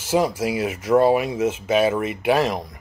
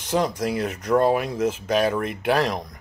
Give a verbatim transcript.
Something is drawing this battery down.